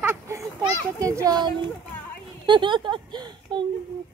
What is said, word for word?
Dapat ka dyan.